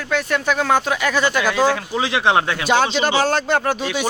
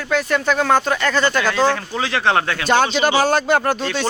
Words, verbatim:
Price same থাকবে মাত্র এক হাজার টাকা। তো কলিজা কালার দেখেন, যার যেটা ভালো লাগবে আপনারা দ্রুত